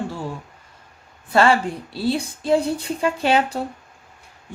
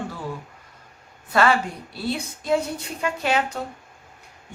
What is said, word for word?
sabe? E, isso, e a gente fica quieto.